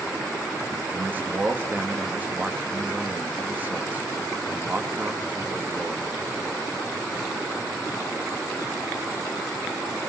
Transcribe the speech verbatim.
And this world standing and just watched me run into the sun and walked out to the door.